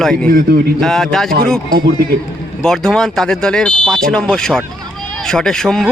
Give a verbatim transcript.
হয়নি। দাস গ্রুপ বর্ধমান তাদের দলের পাঁচ নম্বর শট শটে শম্ভু